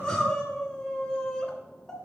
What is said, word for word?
(no speech)